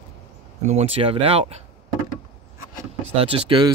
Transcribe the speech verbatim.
And then once you have it out, so that just goes